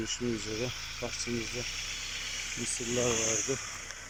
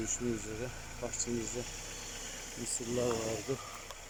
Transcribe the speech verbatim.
Görüşmek üzere. Bahçemizde mısırlar vardı.